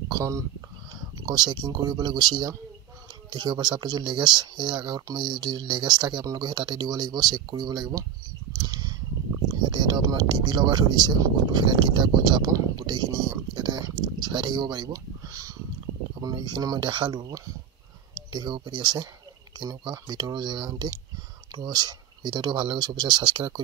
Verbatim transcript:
খন আকৌ চেকিং কৰিবলৈ গুচি যাম দেখিব পাইছে আপুনি যে লেগেজ এই আগত মই যে লেগেজ থাকে আপোনালোকে তাতে দিব লাগিব চেক কৰিব লাগিব এটা আপোনাৰ টিভি লগাই থৈ দিছে কোনটো ফ্লাইট কিটা ক'ত যাব গোটেইখিনি এটা চাই থাকিব পাৰিব আপোনাক এইখিনি মই দেখালো দেখিব পাৰি আছে কেনেকুৱা ভিতৰৰ জেগাতে তো ভিডিওটো ভাল লাগে সবচে সাবস্ক্রাইব